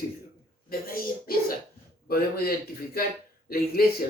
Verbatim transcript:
Desde ahí empieza. Podemos identificar la iglesia.